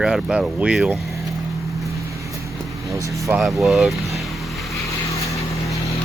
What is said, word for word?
Out about a wheel. Those are five lug.